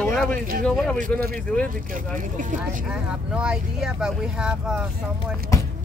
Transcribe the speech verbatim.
Whatever, you know, whatever you're gonna be doing because I'm. I, I have no idea, but we have uh, someone